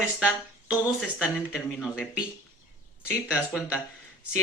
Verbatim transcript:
están, todos están en términos de pi, ¿sí? ¿Te das cuenta?